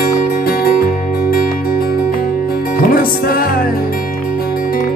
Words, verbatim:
Come stai?